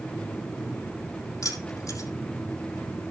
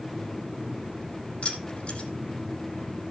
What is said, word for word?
(no speech)